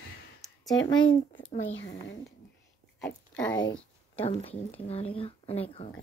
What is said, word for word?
Don't mind my hand. I, I done painting earlier and I can't get